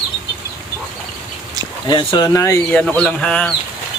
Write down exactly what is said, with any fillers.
Ayan, so Nay, ano ko lang ha,